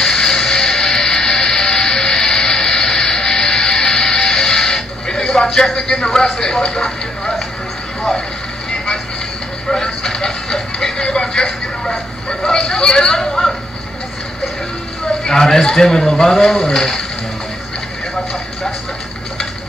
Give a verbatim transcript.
What do you think about Jessica getting arrested? What do you think about Jessica getting arrested? Ah, that's Demi Lovato, or?